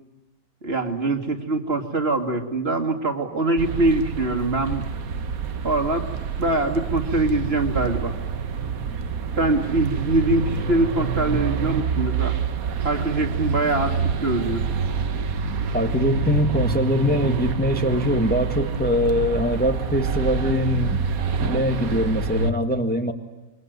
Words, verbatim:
Yani Dream konser Albert'ında mutlaka ona gitmeyi düşünüyorum. Ben oralar bayağı bir konsere gideceğim galiba. Sen izlediğin kişilerin konserlerini biliyor musun mesela? Michael Jackson bayağı aktif görünüyor. Michael Jackson'ın konserlerine gitmeye çalışıyorum. Daha çok e, hani rock festivaline gidiyorum mesela. Ben Adana'dayım.